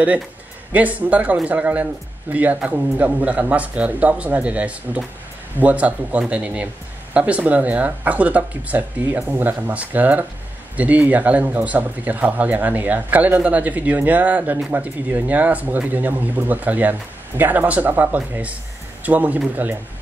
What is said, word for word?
Jadi guys, ntar kalau misalnya kalian lihat aku nggak menggunakan masker, itu aku sengaja guys untuk buat satu konten ini. Tapi sebenarnya aku tetap keep safety, aku menggunakan masker. Jadi ya kalian nggak usah berpikir hal-hal yang aneh ya. Kalian nonton aja videonya dan nikmati videonya. Semoga videonya menghibur buat kalian. Nggak ada maksud apa-apa guys, cuma menghibur kalian.